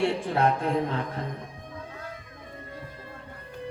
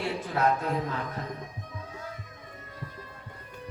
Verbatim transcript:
ये चुराते हैं माखन।